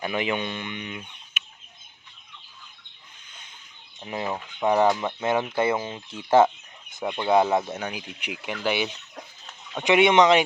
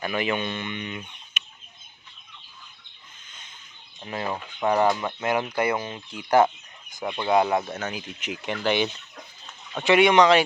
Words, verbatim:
ano yung ano yun, para meron kayong kita sa pag-aalaga ng native chicken. Dahil actually yung mga